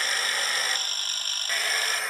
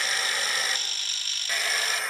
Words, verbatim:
(no speech)